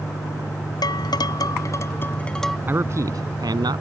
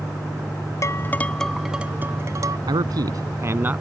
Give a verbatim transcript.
I repeat, I am not